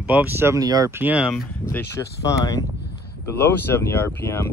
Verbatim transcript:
Above seventy R P M, they shift fine. Below seventy R P M,